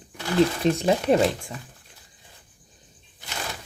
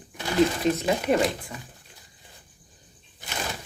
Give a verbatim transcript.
Deep फ्रीजला ठेवायचं.